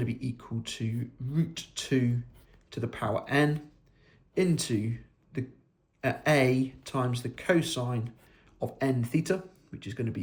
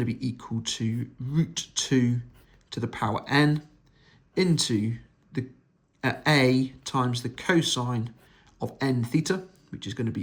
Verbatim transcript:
to be equal to root two to the power n into the uh, a times the cosine of n theta, which is going to be